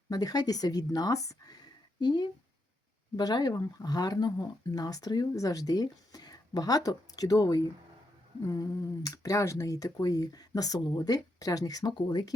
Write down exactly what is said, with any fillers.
надихайтеся від нас і бажаю вам гарного настрою завжди. Багато чудової пряжної такої насолоди, пряжних смаколиків.